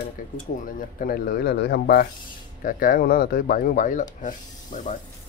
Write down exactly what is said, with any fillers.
Cái cuối cùng này nha, cái này lưỡi là lưỡi hai mươi ba, cả cá của nó là tới bảy mươi bảy lận ha, bảy mươi bảy.